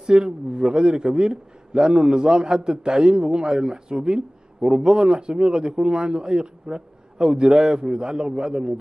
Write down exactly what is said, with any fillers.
يؤثر بقدر كبير، لأنه النظام حتى التعيين بيقوم على المحسوبين، وربما المحسوبين قد يكونوا ما عندهم أي خبرة أو دراية فيما يتعلق بهذا الموضوع.